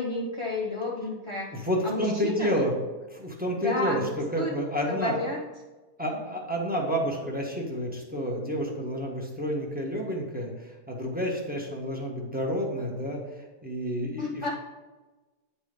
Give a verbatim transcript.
легенькая, легенькая. Вот А в том-то и мужчина дело, в в том-то и дело, Да, что как стоит бы одна говорят а а одна бабушка рассчитывает, что девушка должна быть стройненькая, лёгонькая, а другая считает, что она должна быть дородная, да, и и и в